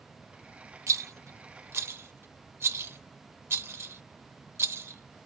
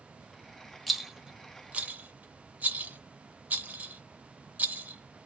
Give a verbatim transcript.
(no speech)